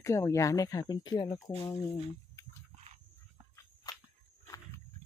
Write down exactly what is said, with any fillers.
เกลือบางอย่างเนี่ยค่ะเป็นเกลือละคงเอาเอง